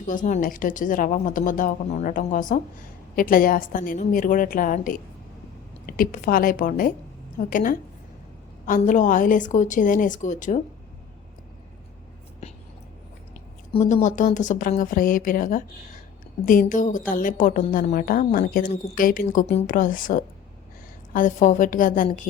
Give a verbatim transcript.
కోసం నెక్స్ట్ వచ్చేసి రవ్వ ముద్ద ముద్ద అవ్వకుండా ఉండటం కోసం ఇట్లా చేస్తాను నేను. మీరు కూడా ఇట్లాంటి టిప్ ఫాలో అయిపోండి, ఓకేనా. అందులో ఆయిల్ వేసుకోవచ్చు, ఏదైనా వేసుకోవచ్చు. ముందు మొత్తం అంతా శుభ్రంగా ఫ్రై అయిపోయాక దీంతో ఒక తలనొప్పి ఒకటి ఉందన్నమాట. మనకి ఏదైనా కుక్ అయిపోయింది, కుకింగ్ ప్రాసెస్ అది పర్ఫెక్ట్గా దానికి